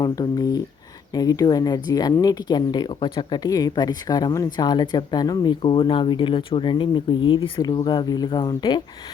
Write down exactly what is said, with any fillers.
ఉంటుంది. Negative energy అన్నిటికీ అండి ఒక చక్కటి పరిష్కారం నేను చాలా చెప్పాను. మీకు నా వీడియోలో చూడండి, మీకు ఏది సులువుగా వీలుగా ఉంటే